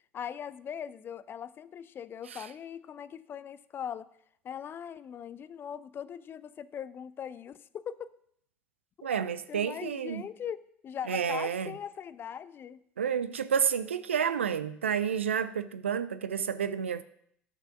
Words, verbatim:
Aí, às vezes, eu, ela sempre chega, eu falo, e aí, como é que foi na escola? Ela, ai, mãe, de novo, todo dia você pergunta isso. Ué, mas Eu, tem mas, que. gente, já tá assim É. essa idade? É, tipo assim, o que que é, mãe? Tá aí já perturbando para querer saber da minha.